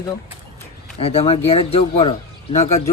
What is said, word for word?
તો તમારે ઘેર જ જવું પડે નકર